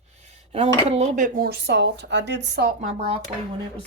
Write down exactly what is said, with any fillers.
And I'm going to put a little bit more salt. I did salt my broccoli when it was